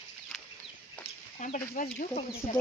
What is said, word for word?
Sampai di bawah juga.